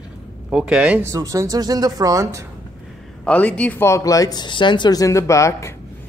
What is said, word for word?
Okay, so sensors in the front, L E D fog lights, sensors in the back,